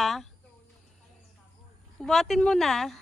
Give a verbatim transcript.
Buhatin mo na.